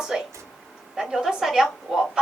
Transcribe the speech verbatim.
岁。난 여덟 살이야. 와.